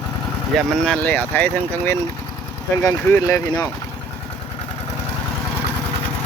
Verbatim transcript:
อย่ามันนั่นเลยอ่ะไทยทั้งกลางเว้นทั้งกลางคืนเลยพี่น้อง